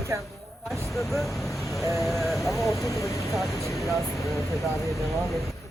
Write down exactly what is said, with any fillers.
Başladı ee, ama ortaokul takip için biraz e, tedaviye devam etti.